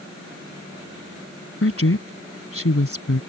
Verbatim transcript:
Frederick, she whispered,